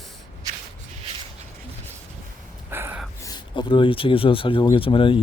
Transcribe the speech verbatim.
앞으로 이 책에서 살펴보겠지만